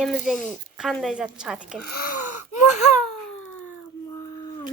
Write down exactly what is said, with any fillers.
Temizleyin. Qanday zat chiqadi ekan?